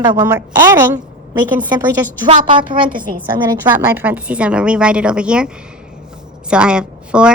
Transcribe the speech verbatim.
Remember, when we're adding, we can simply just drop our parentheses. So I'm going to drop my parentheses and I'm going to rewrite it over here. So I have four